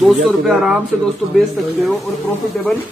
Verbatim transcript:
दो सौ रुपये आराम से दोस्तों बेच सकते हो और प्रॉफिटेबल